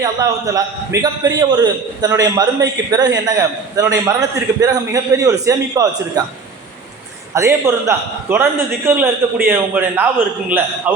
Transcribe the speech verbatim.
அல்லாஹ் தஆலா மிகப்பெரிய ஒரு தன்னுடைய மறுமைக்கு பிறகு என்னங்க, தன்னுடைய மரணத்திற்கு பிறகு மிகப்பெரிய ஒரு சேமிப்பாக வச்சுருக்கான். அதே பொருள் தான் தொடர்ந்து திக்ரில் இருக்கக்கூடிய உங்களுடைய நாவு இருக்குங்களே